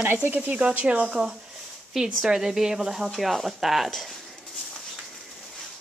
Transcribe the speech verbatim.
And I think if you go to your local feed store, they'd be able to help you out with that.